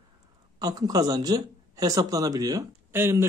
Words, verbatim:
Akım kazancı hesaplanabiliyor. Elimde